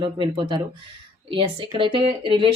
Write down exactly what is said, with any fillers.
లోకి వెళ్ళిపోతారు. ఎస్, ఇక్కడైతే రిలేషన్